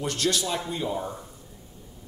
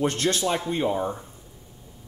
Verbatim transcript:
was just like we are,